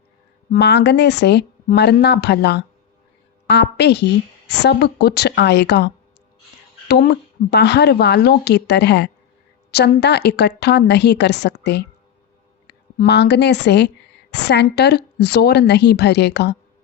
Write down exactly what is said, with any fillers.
मांगने से मरना भला, आपे ही सब कुछ आएगा। तुम बाहर वालों की तरह चंदा इकट्ठा नहीं कर सकते। मांगने से सेंटर जोर नहीं भरेगा।